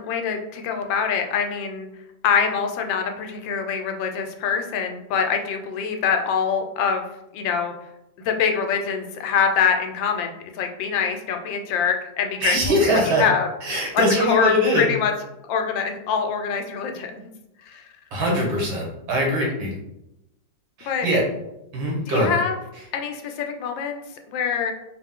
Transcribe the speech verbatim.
Way to to go about it. I mean, I'm also not a particularly religious person, but I do believe that all of, you know, the big religions have that in common. It's like, be nice, don't be a jerk, and be grateful for what you Yeah, have. I that's mean, really what or it pretty is. much organi all organized religions. one hundred percent. I agree. But Yeah. Mhm, do go you ahead. have any specific moments where